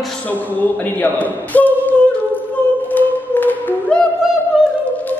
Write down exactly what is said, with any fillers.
So cool. I need yellow.